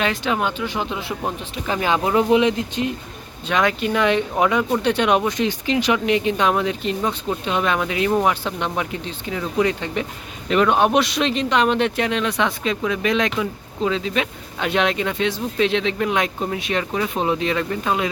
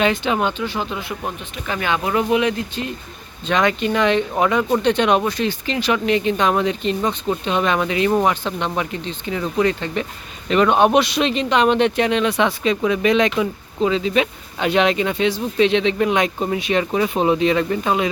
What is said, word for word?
প্রাইসটা মাত্র সতেরোশো পঞ্চাশ টাকা। আমি আবারও বলে দিচ্ছি, যারা কিনা অর্ডার করতে চান অবশ্যই স্ক্রিনশট নিয়ে কিন্তু আমাদেরকে ইনবক্স করতে হবে। আমাদের ইমো হোয়াটসঅ্যাপ নাম্বার কিন্তু স্ক্রিনের উপরেই থাকবে। এবার অবশ্যই কিন্তু আমাদের চ্যানেলে সাবস্ক্রাইব করে বেল আইকন করে দিবেন। আর যারা কিনা ফেসবুক পেজে দেখবেন লাইক কমেন্ট শেয়ার করে ফলো দিয়ে রাখবেন, তাহলে